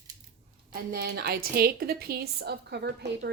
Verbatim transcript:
And then I take the piece of cover paper